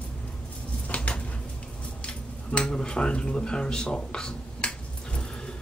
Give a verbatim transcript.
And I'm going to find another pair of socks.